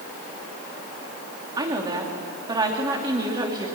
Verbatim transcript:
I know that, but I cannot be mute up here.